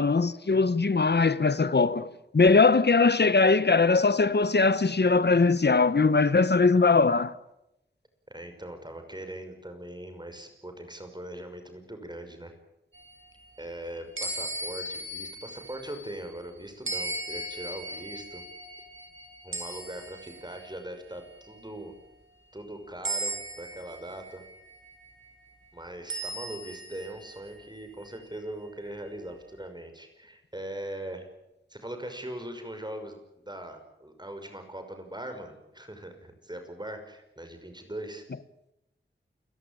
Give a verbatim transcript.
ansioso demais para essa Copa. Melhor do que ela chegar aí, cara, era só se eu fosse assistir ela presencial, viu? Mas dessa vez não vai rolar. É, então, eu tava querendo também, mas, pô, tem que ser um planejamento muito grande, né? É, passaporte, visto. Passaporte eu tenho, agora o visto não. Teria que tirar o visto, arrumar lugar pra ficar, que já deve estar tudo, tudo caro pra aquela data. Mas tá maluco, esse daí é um sonho que com certeza eu vou querer realizar futuramente. É, você falou que assistiu os últimos jogos da a última Copa no bar, mano? Você ia pro bar? Na de vinte e dois?